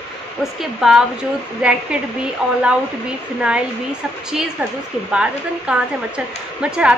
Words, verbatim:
उसके बावजूद रैकेट भी, ऑल आउट भी, फिनाइल भी, सब चीज़ खरीदूँ, उसके बाद पता नहीं कहाँ से मच्छर मच्छर